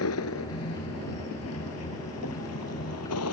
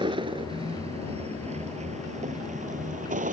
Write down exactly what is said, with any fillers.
(no speech)